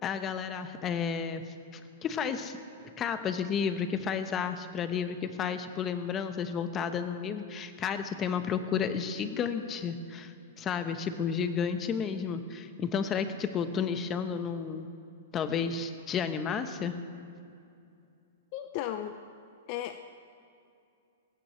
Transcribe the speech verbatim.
a galera é, que faz capa de livro, que faz arte para livro, que faz tipo lembranças voltadas no livro, cara, isso tem uma procura gigante, sabe? Tipo, gigante mesmo. Então, será que, tipo, tu nichando não, talvez te animasse? Então, é,